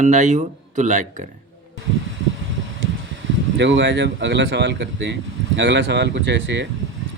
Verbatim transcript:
पसंद आई हो तो लाइक करें। देखो गाइस, अब अगला सवाल करते हैं। अगला सवाल कुछ ऐसे है